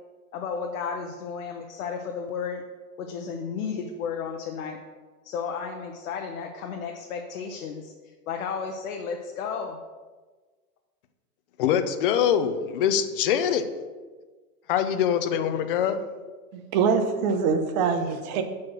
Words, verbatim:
about what God is doing. I'm excited for the word, which is a needed word on tonight. So I'm excited. I come in expectations. Like I always say, let's go. Let's go. Miss Janet, how you doing today, woman of God? Blessings and salutations.